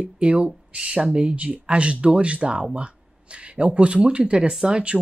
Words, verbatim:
eu chamei de As Dores da Alma. É um curso muito interessante,